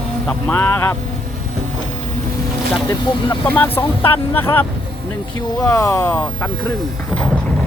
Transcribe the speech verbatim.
กลับมาครับจัดเต็มปุ๊บประมาณสองตันนะครับหนึ่งคิวก็ตันครึ่ง